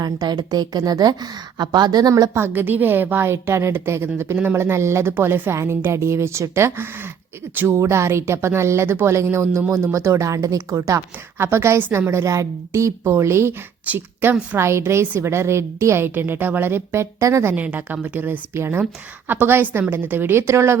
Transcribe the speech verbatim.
ആണ് എടുത്തേക്കുന്നത്. അപ്പോൾ അത് നമ്മൾ പകുതി വേവായിട്ടാണ് എടുത്തേക്കുന്നത്. പിന്നെ നമ്മൾ നല്ലതുപോലെ ഫാനിൻ്റെ അടിയിൽ വെച്ചിട്ട് ചൂടാറിയിട്ട് അപ്പോൾ നല്ലതുപോലെ ഇങ്ങനെ ഒന്നുമ്പോൾ ഒന്നുമ്പോൾ തൊടാണ്ട് നിൽക്കും കേട്ടോ. അപ്പോൾ ഗൈസ് നമ്മുടെ ഒരു അടിപൊളി ചിക്കൻ ഫ്രൈഡ് റൈസ് ഇവിടെ റെഡി ആയിട്ടുണ്ട് കേട്ടോ. വളരെ പെട്ടെന്ന് തന്നെ ഉണ്ടാക്കാൻ പറ്റിയ റെസിപ്പിയാണ്. അപ്പോൾ ഗൈസ് നമ്മുടെ ഇന്നത്തെ വീഡിയോ ഇത്രയുള്ള